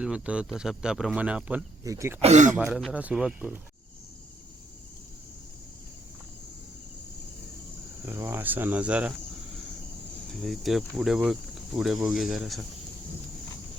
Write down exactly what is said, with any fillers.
मित्र तसं त्याप्रमाणे आपण एक एक आदाना भारंदाला सुरुवात करू। तर असा नजारा इथे पुढे बघ पुढे बघूया जरासा